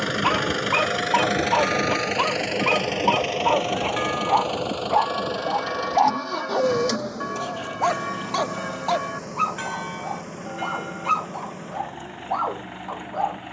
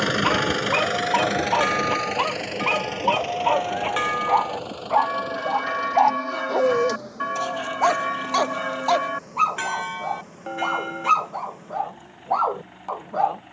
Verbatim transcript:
(no speech)